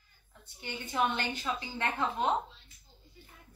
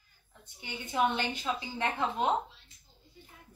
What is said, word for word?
আজকে কিছু online shopping দেখাবো।